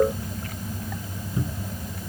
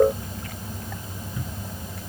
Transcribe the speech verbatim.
(no speech)